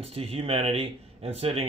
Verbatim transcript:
to humanity and setting